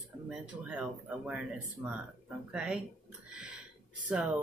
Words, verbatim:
Mental Health Awareness Month, okay? So